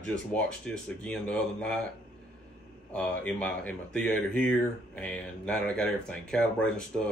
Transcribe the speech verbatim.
Just watched this again the other night uh, in my in my theater here, and now that I got everything calibrated and stuff,